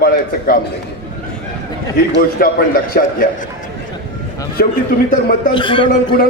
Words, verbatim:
पाळायचं काम नाही, ही गोष्ट आपण लक्षात घ्या. शेवटी तुम्ही तर मतदान कुणाला कुणाला